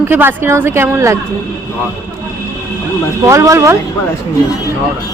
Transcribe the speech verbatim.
মুখে বাস্কিন রবিন্সে কেমন লাগছে? বল বল বল